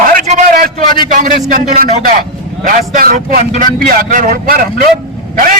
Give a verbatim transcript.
हर जुमा राष्ट्रवादी कांग्रेस का आंदोलन होगा। रास्ता रोको आंदोलन भी आगरा रोड पर हम लोग करेंगे।